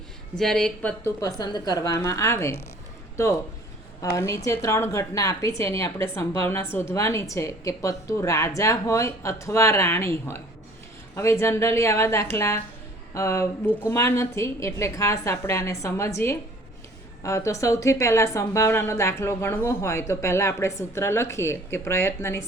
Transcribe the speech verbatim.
જ્યારે એક પત્તું પસંદ કરવામાં આવે તો નીચે ત્રણ ઘટના આપી છે, એની આપણે સંભાવના શોધવાની છે કે પત્તું રાજા હોય અથવા રાણી હોય. હવે જનરલી આવા દાખલા બુકમાં નથી, એટલે ખાસ આપણે આને સમજીએ. તો સૌથી પહેલાં સંભાવનાનો દાખલો ગણવો હોય તો પહેલાં આપણે સૂત્ર લખીએ કે પ્રયત્નની